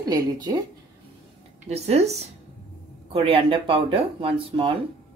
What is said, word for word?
ले लीजिए। This is coriander powder one small